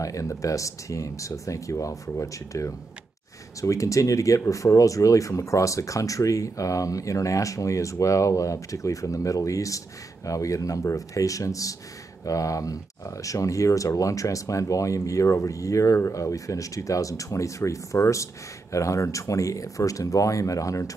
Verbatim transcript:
and the best team. So thank you all for what you do. So we continue to get referrals really from across the country, um, internationally as well, uh, particularly from the Middle East. Uh, we get a number of patients. Um, uh, shown here is our lung transplant volume year over year. Uh, we finished two thousand twenty-three first at one hundred twenty, first in volume at one hundred twenty.